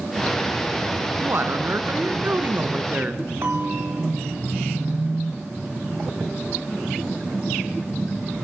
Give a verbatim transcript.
What on earth are you doing over there?